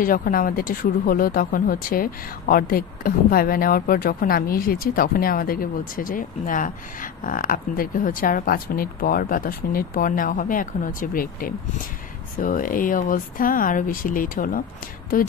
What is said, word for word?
যখন আমাদেরটা শুরু হলো তখন হচ্ছে অর্ধেক ভাইবা নেওয়ার পর যখন আমি এসেছি তখনই আমাদেরকে বলছে যে আপনাদেরকে হচ্ছে আরও পাঁচ মিনিট পর বা দশ মিনিট পর নেওয়া হবে, এখন হচ্ছে ব্রেক টাইম। সো এই অবস্থা, আরও বেশি লেট হলো। তো